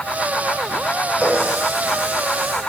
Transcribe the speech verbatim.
(no speech)